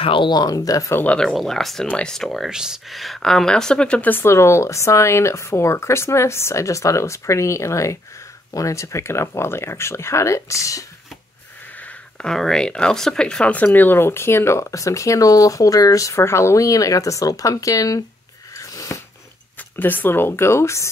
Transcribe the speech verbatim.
how long the faux leather will last in my stores. Um, I also picked up this little sign for Christmas. I just thought it was pretty and I wanted to pick it up while they actually had it. Alright, I also picked, found some new little candle, some candle holders for Halloween. I got this little pumpkin, this little ghost,